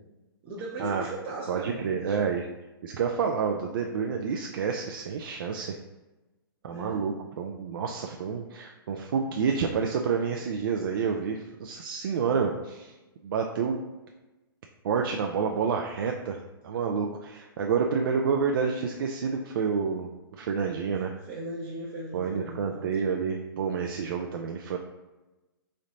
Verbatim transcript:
O De Bruyne foi um Ah, chutaço, né? pode crer. É, i- isso que eu ia falar. O do De Bruyne ali esquece, sem chance. Tá É. maluco. Foi um, nossa, foi um, um foguete. Apareceu pra mim esses dias aí. Eu vi. Nossa senhora, meu. Bateu forte na bola, bola reta. Tá maluco. Agora o primeiro gol, verdade, eu tinha esquecido que foi o, o Fernandinho, né? Fernandinho, Fernandinho Foi fez no o gol do escanteio Benfica. ali. Pô, mas esse jogo também ele foi